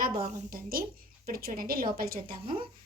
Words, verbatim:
చాలా బాగుంటుంది. ఇప్పుడు చూడండి లోపల చూద్దాము.